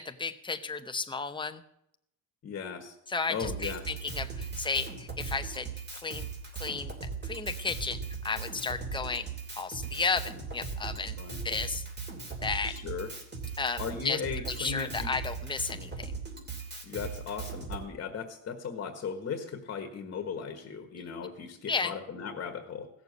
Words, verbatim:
the big picture, the small one. Yes. So I just Oh, keep yes. thinking of, say, if I said clean, clean, clean the kitchen, I would start going also the oven, you know, oven, Right. this, that, Sure. um, Are you just to a make sure that cleaning I don't miss anything. That's awesome. Um, yeah, that's that's a lot. So lists could probably immobilize you, you know, if you get Yeah. caught up in that rabbit hole.